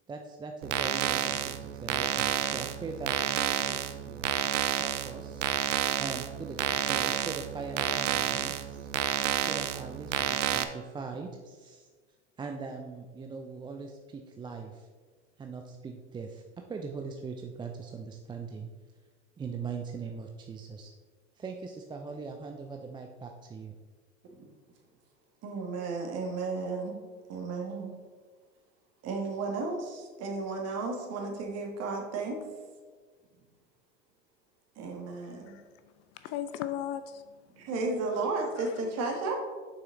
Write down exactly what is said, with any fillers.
That's that's a very after that and put it put the fire amplified, and um, you know, we'll always speak life and not speak death. I pray the Holy Spirit will grant us understanding in the mighty name of Jesus. Thank you, Sister Holly. I'll hand over the mic back to you. Amen, amen, amen. Anyone else? Anyone else wanted to give God thanks? Amen. Praise the Lord. Praise the Lord, Sister Chacha.